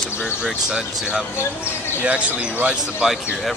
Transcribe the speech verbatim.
I'm very, very excited to have him. He actually rides the bike here every